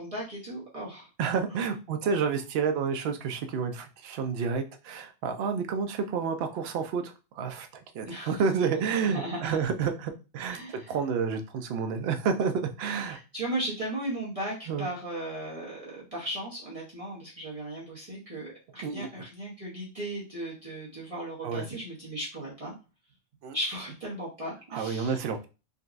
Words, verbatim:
Ton bac et tout? Oh! Ou tu sais, j'investirais dans des choses que je sais qui vont être fructifiantes direct. «Ah ah, mais comment tu fais pour avoir un parcours sans faute?» «Ah t'inquiète, c'est je vais te prendre, heu, je vais te prendre sous mon aile». Tu vois, moi, j'ai tellement eu mon bac Ouais. par, heu, par chance, honnêtement, parce que j'avais rien bossé, que rien rien que l'idée de de devoir le Ah ouais. repasser, je me dis: «Mais je pourrais pas, Mmh. je pourrais tellement pas». Ah oui, il y en a, c'est lent.